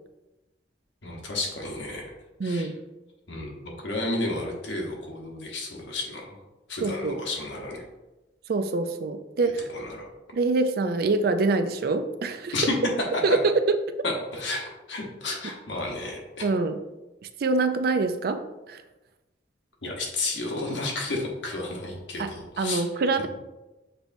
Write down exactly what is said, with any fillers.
まあ、確かにね。うん。うん。まあ、暗闇でもある程度行動できそうだしな。普段の場所ならね。そうそうそう。で、とかなら。で、秀樹さん、家から出ないでしょまあね。うん。必要なくないですか？いや、必要なくはないけど。あ、あの、暗、